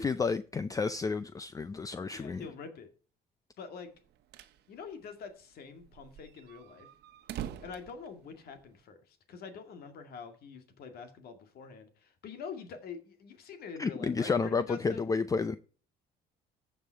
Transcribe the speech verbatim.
he like contests it, he'll just, he'll just start shooting. Yeah, he'll rip it. But like, you know, he does that same pump fake in real life, and I don't know which happened first because I don't remember how he used to play basketball beforehand. But you know, he do, you've seen it in real life. I think he's right? trying to replicate the way he plays it.